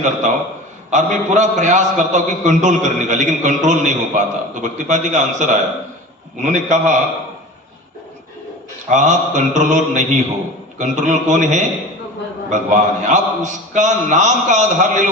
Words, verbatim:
करता हूँ और मैं पूरा प्रयास करता हूँ कि कंट्रोल करने का, लेकिन कंट्रोल नहीं हो पाता। तो भक्तिपाद जी का आंसर आया, उन्होंने कहा आप कंट्रोलर नहीं हो, कंट्रोलर कौन है? भगवान है। आप उसका नाम का आधार ले लो।